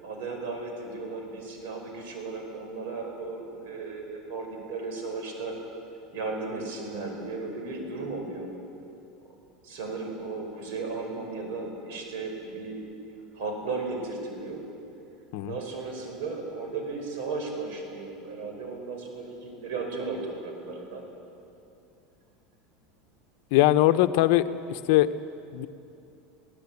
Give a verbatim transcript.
davet ediyorlar. Bir silahlı güç olarak onlara o e, Nordiklerle savaşta yardım etsinler diye böyle bir durum oluyor. Sanırım o Kuzey Almanya'da işte bir halklar getirtiliyor. Hı. Daha sonrasında orada bir savaş başlıyor. Herhalde ondan sonra Vikingleri atıyorlar topraklarından. Yani orada tabii işte